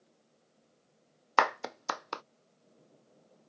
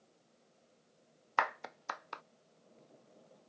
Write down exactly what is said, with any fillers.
(no speech)